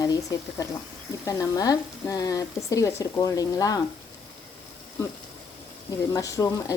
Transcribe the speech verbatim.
அதையும் சேர்த்துக்கலாம். இப்போ நம்ம பிசிறி வச்சுருக்கோம் இல்லைங்களா, இது மஷ்ரூம்